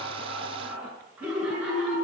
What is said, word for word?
(no speech)